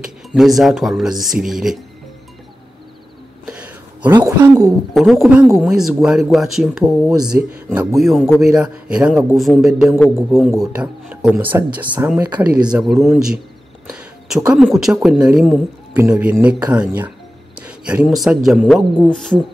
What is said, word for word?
nezaatwalula zisiriire olwokubanga omwezi gwali gwa kimpowooze nga guyongobera era nga guvumbedde ng'ogubongoota omusajja saamwekaliriza bulungi kyokka mu kutya kwe nalimu bino bye nekkaanya yali musajja muwagguufu